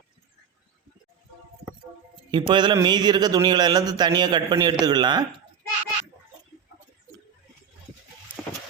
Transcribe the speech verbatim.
இப்போ இதில் மீதி இருக்க துணிகளை எல்லாம் தனியாக கட் பண்ணி எடுத்துக்கலாம்.